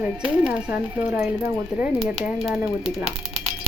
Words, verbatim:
வச்சு நான் sunflower oil தான் ஊற்றுறேன். நீங்கள் தேங்காய் எண்ணெய் ஊற்றிக்கலாம்.